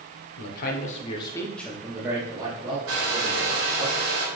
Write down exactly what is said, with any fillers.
and the kindness of your speech and from the very polite welcome given to us.